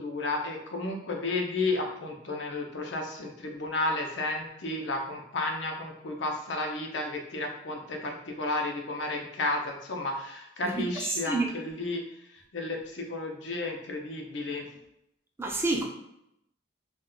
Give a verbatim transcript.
dura e comunque vedi appunto nel processo in tribunale, senti la compagna con cui passa la vita che ti racconta i particolari di com'era in casa, insomma capisci anche Sì, lì delle psicologie incredibili. ma sì,